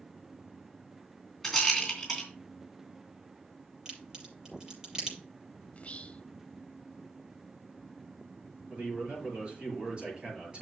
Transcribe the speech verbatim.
Whether you remember those few words, I cannot tell.